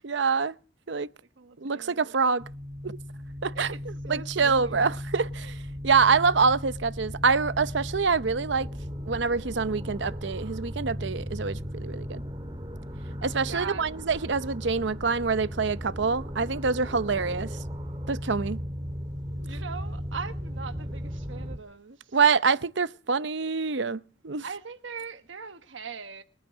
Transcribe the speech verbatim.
Yeah, like looks like a frog. It's so Like chill, bro. silly. Yeah, I love all of his sketches. I especially I really like whenever he's on Weekend Update. His Weekend Update is always really, really good. Especially the Yeah. ones that he does with Jane Wickline where they play a couple. I think those are hilarious. Those kill me. You know, I'm not the biggest fan of those. What? I think they're funny. I think they're they're okay.